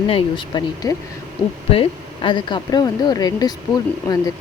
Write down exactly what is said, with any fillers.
எண்ணெய் யூஸ் பண்ணிவிட்டு உப்பு, அதுக்கப்புறம் வந்து ஒரு ரெண்டு ஸ்பூன் வந்துட்டு